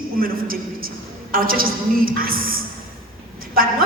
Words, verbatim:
women of dignity. Our churches need us. But not